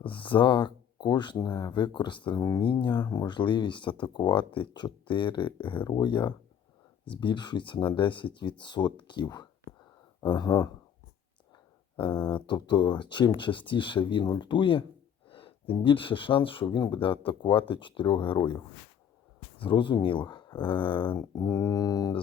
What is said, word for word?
За кожне використане вміння можливість атакувати чотири героя збільшується на десять відсотків. Ага. Е, тобто, чим частіше він ультує, тим більше шанс, що він буде атакувати чотирьох героїв. Зрозуміло. Е,